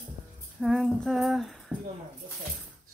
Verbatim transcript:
And uh,